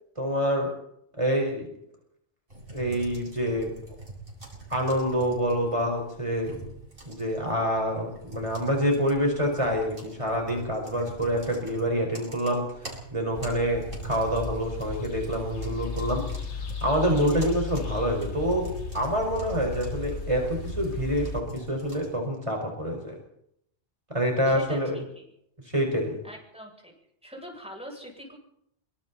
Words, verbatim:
তোমার এই এই যে আনন্দ বলো বা হচ্ছে যে আহ, মানে আমরা যে পরিবেশটা চাই আর কি, সারাদিন কাজ বাজ করে একটা ডেলিভারি অ্যাটেন্ড করলাম, দেন ওখানে খাওয়া দাওয়া হলো, সবাইকে দেখলাম, সুন্দর করলাম, আমাদের মনটা কিন্তু সব ভালো হয়েছে। তো আমার মনে হয় যে আসলে এত কিছু ভিড়ে সবকিছু আসলে তখন চাপা পড়ে যায়, আর এটা সেটা আসলে ঠিকই। সেইটাই। একদম ঠিক। শুধু ভালো স্মৃতিগুলো